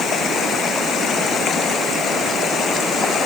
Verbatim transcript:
(no speech)